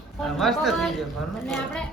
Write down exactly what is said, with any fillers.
મસ્ત થઈ ગયું. અને આપણે